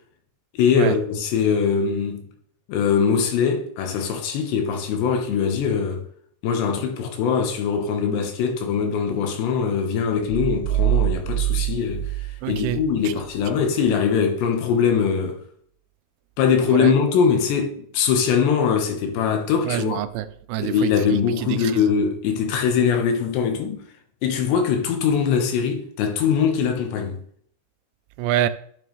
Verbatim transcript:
Et euh, Ouais. c'est euh, euh, Mosley, à sa sortie, qui est parti le voir et qui lui a dit euh, moi j'ai un truc pour toi, si tu veux reprendre le basket, te remettre dans le droit chemin, euh, viens avec nous, on prend, il n'y a pas de souci. euh. Et Ok. du coup, il est parti là-bas et tu sais, il est arrivé avec plein de problèmes, euh, pas des problèmes Ouais. mentaux, mais tu sais, socialement, euh, c'était pas top, tu Ouais, je me vois. rappelle. Ouais, des Et fois, il il avait était, il piquait beaucoup des crises. de. était très énervé tout le temps et tout. Et tu vois que tout au long de la série, t'as tout le monde qui l'accompagne. Ouais.